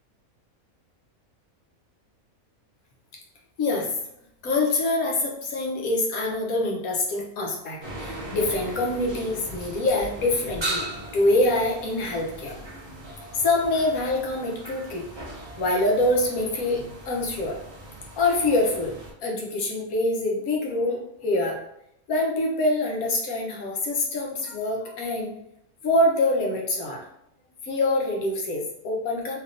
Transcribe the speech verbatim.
Yes, cultural acceptance is another interesting aspect. Different communities may react differently to A I in healthcare. Some may welcome it quickly, while others may feel unsure or fearful. Education plays a big role here. When people understand how systems work and what their limits are, fear reduces. Open